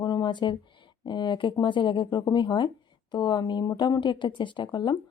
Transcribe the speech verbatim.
কোনো মাছের এক এক মাছের এক এক রকমই হয়, তো আমি মোটামুটি একটা চেষ্টা করলাম